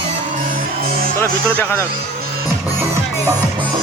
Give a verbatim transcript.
চলো ভিতরে দেখা যাক।